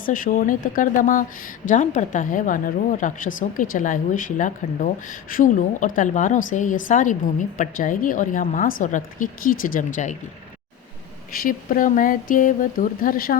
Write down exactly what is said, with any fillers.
शोणित कर्दमा। जान पड़ता है वानरों और राक्षसों के चलाए हुए शिलाखंडों, शूलों और तलवारों से ये सारी भूमि पट जाएगी और यहाँ मांस और रक्त की कीच जम जाएगी। क्षिप्रमैत्येव दुर्धर्षां